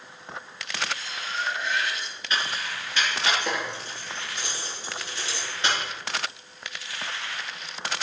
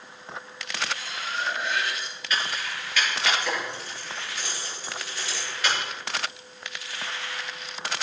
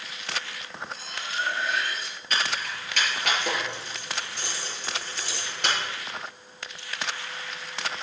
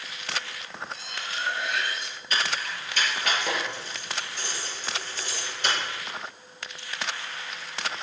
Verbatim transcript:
(no speech)